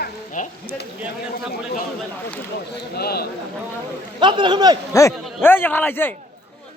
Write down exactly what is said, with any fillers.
এই যে ফালাইছে